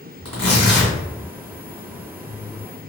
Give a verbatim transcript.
(no speech)